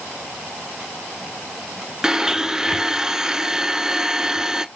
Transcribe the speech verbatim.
(no speech)